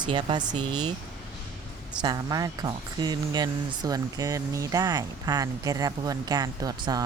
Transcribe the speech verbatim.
เสียภาษีสามารถขอคืนเงินส่วนเกินนี้ได้ผ่านกระบวนการตรวจสอบ